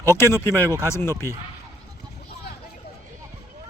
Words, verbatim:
어깨 높이 말고 가슴 높이.